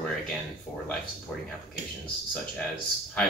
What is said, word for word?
again for life-supporting applications such as high